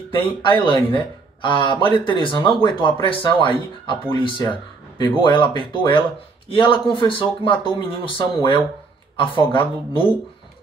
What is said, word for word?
tem a Elaine, né? A Maria Tereza não aguentou a pressão, aí a polícia pegou ela, apertou ela, e ela confessou que matou o menino Samuel afogado no